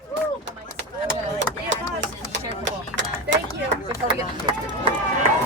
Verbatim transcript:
Thank you. Before we get